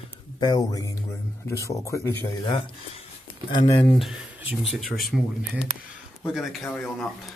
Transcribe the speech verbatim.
bell ringing room. I just thought I'd quickly show you that. And then, as you can see, it's very small in here. We're going to carry on up